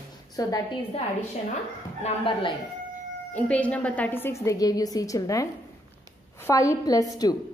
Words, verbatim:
So that is the addition on number line. In page number thirty-six they gave you, see children, five plus two.